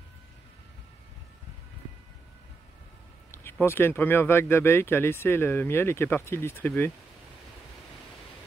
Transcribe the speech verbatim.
Je pense qu'il y a une première vague d'abeilles qui a laissé le miel et qui est partie le distribuer.